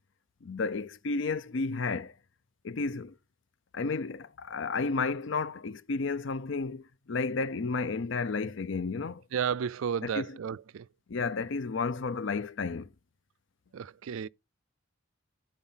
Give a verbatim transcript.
The experience we had, it is, I mean, i I might not experience something like that in my entire life again, you know. Yeah, before That is, that. Okay. yeah, that is once for the lifetime. Okay.